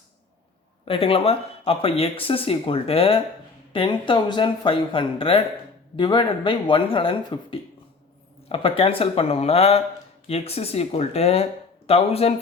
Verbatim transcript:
ரைட்டுங்களாம்மா? அப்போ X is equal to ten thousand five hundred divided by one hundred and fifty. அப்போ cancel பண்ணோம்னா X is equal to thousand